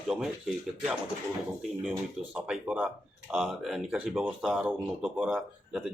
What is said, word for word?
জমে সেই ক্ষেত্রে আমাদের পৌর নিগম থেকে নিয়মিত সাফাই করা আর নিকাশি ব্যবস্থা আরও উন্নত করা যাতে